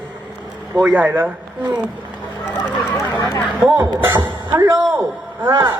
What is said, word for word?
โบใหญ่เหรออืมโบฮัลโหลฮะ